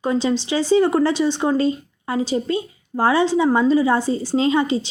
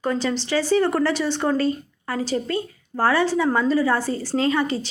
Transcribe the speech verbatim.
కొంచెం స్ట్రెస్ ఇవ్వకుండా చూసుకోండి అని చెప్పి వాడాల్సిన మందులు రాసి స్నేహకి ఇచ్చి